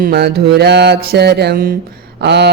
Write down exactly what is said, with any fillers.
മധുരാക്ഷരം ആ